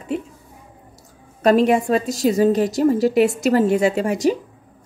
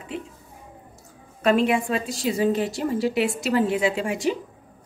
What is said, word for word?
कमी गॅसवरती शिजून घ्यायची म्हणजे टेस्टी बनली जाते भाजी।